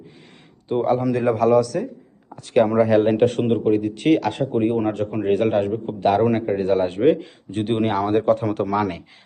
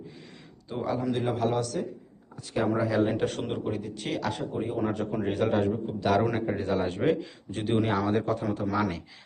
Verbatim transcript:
তো আলহামদুলিল্লাহ ভালো আছে। আজকে আমরা হেয়ারলাইনটা সুন্দর করে দিচ্ছি। আশা করি ওনার যখন রেজাল্ট আসবে খুব দারুণ একটা রেজাল্ট আসবে, যদি উনি আমাদের কথা মতো মানে।